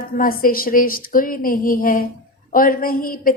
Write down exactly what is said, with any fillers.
आत्मा से श्रेष्ठ कोई नहीं है और वहीं